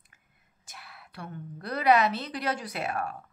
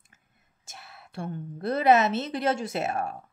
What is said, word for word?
자, 동그라미 그려주세요.